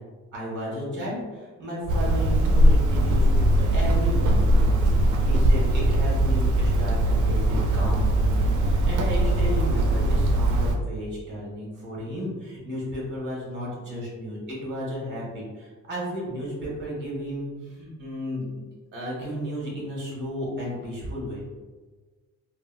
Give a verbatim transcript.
I was a child, my father introduced me to scripture every morning. He said it helped me start the day with calm mind. And I still remember the sound of page turning. For him, newspaper was not just news; it was a habit. I feel newspaper give him mm, uh, give news in a slow and peaceful way.